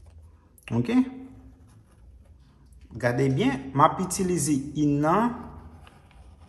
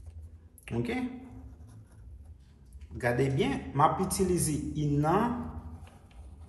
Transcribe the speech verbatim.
OK? Regardez bien, m'a utilisé inan